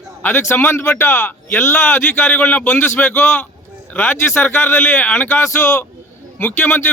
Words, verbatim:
ಅದಕ್ಕೆ ಸಂಬಂಧಪಟ್ಟ ಎಲ್ಲ ಅಧಿಕಾರಿಗಳನ್ನ ಬಂಧಿಸಬೇಕು. ರಾಜ್ಯ ಸರ್ಕಾರದಲ್ಲಿ ಹಣಕಾಸು ಮುಖ್ಯಮಂತ್ರಿ